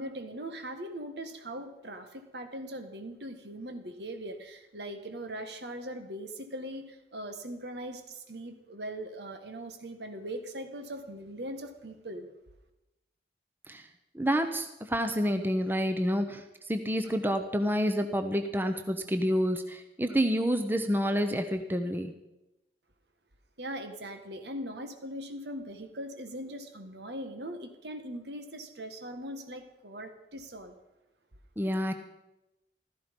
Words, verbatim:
Commuting, you know, have you noticed how traffic patterns are linked to human behavior? Like, you know, rush hours are basically uh, synchronized sleep, well, uh, you know, sleep and wake cycles of millions of people. That's fascinating, right? You know, cities could optimize the public transport schedules if they use this knowledge effectively. Yeah, exactly. And noise pollution from vehicles isn't just annoying, you know, it can increase the stress hormones like cortisol. Yeah,